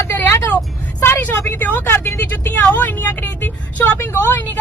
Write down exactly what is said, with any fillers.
ਕਰਦੇ ਰਿਹਾ ਕਰੋ। ਸਾਰੀ ਸ਼ਾਪਿੰਗ ਤੇ ਉਹ ਕਰਦੀ ਨਹੀਂ, ਜੁੱਤੀਆਂ ਉਹ ਇੰਨੀਆਂ ਖਰੀਦਦੀ, ਸ਼ਾਪਿੰਗ ਉਹ ਇੰਨੀ